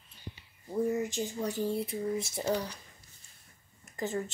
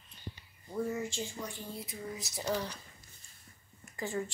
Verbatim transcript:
we're just watching YouTubers, uh, because we're